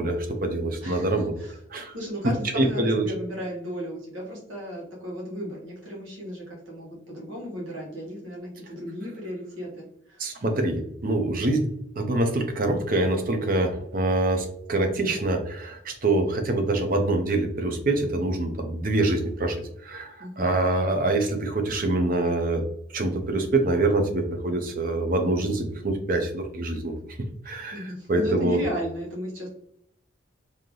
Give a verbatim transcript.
Бля, что поделать, надо работать. Слушай, ну каждый Ничего сам, не наверно, себе поделаешь. выбирает долю. У тебя просто такой вот выбор. Некоторые мужчины же как-то могут по-другому выбирать. Для них, наверно, какие-то другие приоритеты. Смотри, ну, жизнь, она настолько короткая, настолько, а, скоротечна, что хотя бы даже в одном деле преуспеть- это нужно там две жизни прожить. Мгм. А, а если ты хочешь именно в чём-то преуспеть, наверно, тебе приходится в одну жизнь запихнуть пять других жизней. Мгм. Но это Поэтому нереально. Это мы сейчас